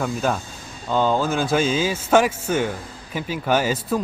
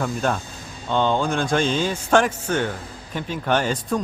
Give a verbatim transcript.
합니다. 어, 오늘은 저희 스타렉스 캠핑카 에스 투